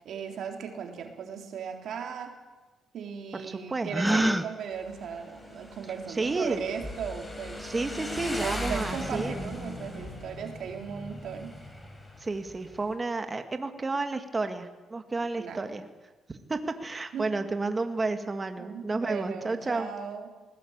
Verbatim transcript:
Eh, sabes que cualquier cosa estoy acá. Por Si supuesto. quieres seguir conversa- conversando Sí, sobre esto, pues sí, sí, sí, ya vamos después a seguir. compartimos nuestras historias, que hay un montón. Sí, sí, fue una... eh, hemos quedado en la historia, hemos quedado en la historia. Dale. Bueno, te mando un beso, Manu. Nos vemos. Chau, Bueno, chau. chao.